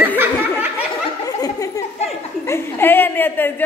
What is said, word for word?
Ella ni atención.